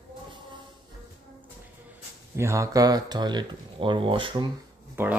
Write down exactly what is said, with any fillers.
यहाँ का टॉयलेट और वॉशरूम बड़ा